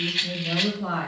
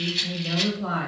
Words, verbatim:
You can notify